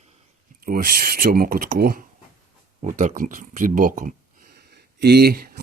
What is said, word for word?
ось в цьому кутку, отак під боком. І